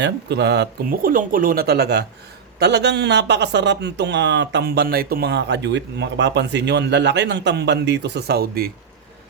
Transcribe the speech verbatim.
Ayan, kumukulong-kulo na talaga. Talagang napakasarap nitong uh, tamban na ito mga kajuit. Mapapansin nyo, ang lalaki ng tamban dito sa Saudi.